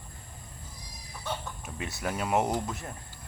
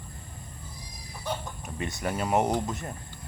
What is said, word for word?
Mabilis lang niya mauubos yan.